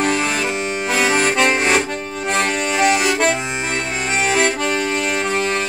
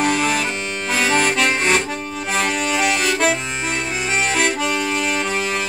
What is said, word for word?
(no speech)